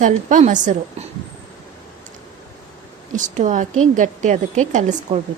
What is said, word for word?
ಸ್ವಲ್ಪ ಮೊಸರು ಇಷ್ಟು ಹಾಕಿ ಗಟ್ಟಿ ಅದಕ್ಕೆ ಕಲಿಸ್ಕೊಳ್ಬೇಕು.